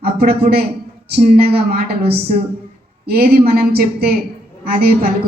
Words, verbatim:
అప్పుడప్పుడే చిన్నగా మాటలు వస్తూ ఏది మనం చెప్తే అదే పలుకు